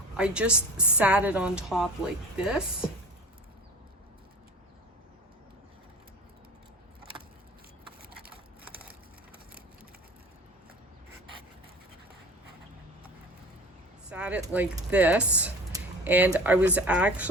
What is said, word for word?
I just sat it on top like this. Sat it like this, and I was actually